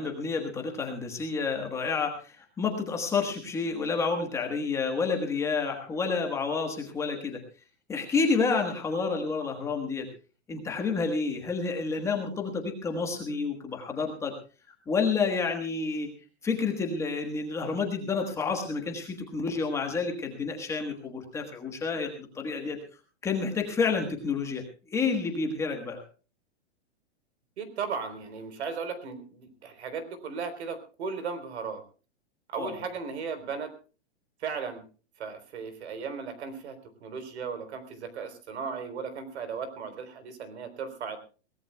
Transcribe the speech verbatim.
مبنية بطريقة هندسية رائعة، ما بتتأثّرش بشيء ولا بعوامل تعرية ولا برياح ولا بعواصف ولا كده. احكِ لي بقى عن الحضارة اللي ورا الأهرام ديّة، أنت حاببها ليه؟ هل ه لأنها مرتبطة بيك كمصري وك بحضارتك، والّا يعني فكرة ال إن الأهرامات دي اتبنت في عصر ما كانش فيه تكنولوجيا ومع ذلك كانت بناء شامخ ومرتفع وشاهق بالطريقة ديّة، كان محتاج فعلًا تكنولوجيا، إيه اللي بيبهرك بقى؟ أكيد طبعًا، يعني مش عايز أقول لك إن د الحاجات دي كلّها كده كل ده انبهارات. أول آه. حاجة إن هي اتبنت فعلًا ف في في أيام لا كان فيها تكنولوجيا ولا كان في ذكاء اصطناعي ولا كان في أدوات معدات حديثة إن هي ترفع